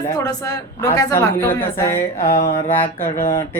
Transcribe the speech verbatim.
थोडंसं डोक्याचा भाग कमी होता आहे. राग